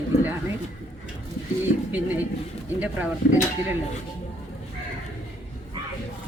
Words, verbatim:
ഇതിലാണ് ഈ പിന്നെ ഇതിൻ്റെ പ്രവർത്തനത്തിലുള്ളത്.